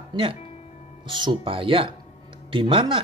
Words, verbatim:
supaya di mana